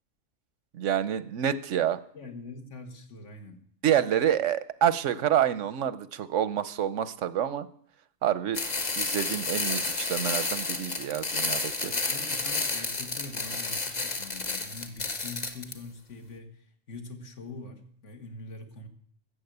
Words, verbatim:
Yani net ya. Diğerleri tartışılır aynen. Diğerleri e, aşağı yukarı aynı. Onlar da çok olmazsa olmaz tabii ama harbi izlediğim en iyi üçlemelerden biriydi ya dünyadaki. Benim tam e, kültüre bağlantısı çok fazla. Bunun Between Two Ferns diye bir YouTube şovu var ve ünlüleri konuk